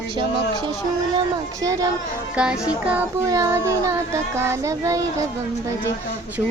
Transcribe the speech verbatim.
ക്ഷമക്ഷശൂലമക്ഷരം കാശികാപുരാദിനാഥ കാലഭൈരവം ഭജെ.